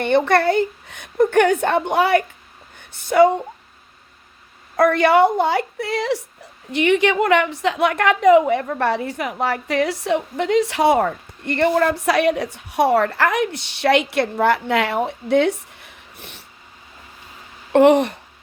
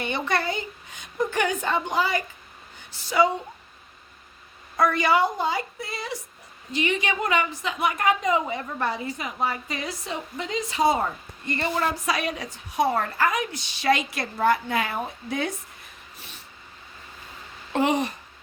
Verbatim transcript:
okay? Because I'm like, so, are y'all like this? Do you get what I'm saying? Like, I know everybody's not like this, so, but it's hard. You get what I'm saying? It's hard. I'm shaking right now. This, oh,